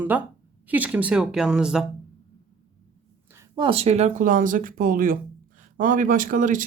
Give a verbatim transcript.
da hiç kimse yok yanınızda. Bazı şeyler kulağınıza küpe oluyor. Ama bir başkaları için